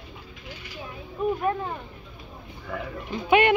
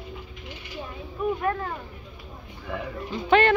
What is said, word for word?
Oeh, wennen. Van je